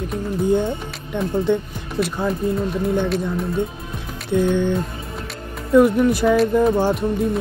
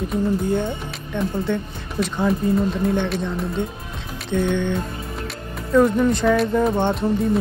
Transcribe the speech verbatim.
checking होंदी है temple ते कुछ खान पीन अंदर नहीं लैके जान दिंदे ते उस दिन शायद बाथरूम दी